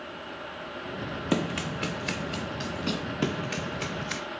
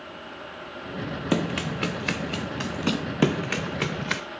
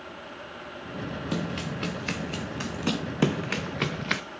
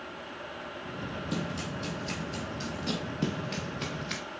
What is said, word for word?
(no speech)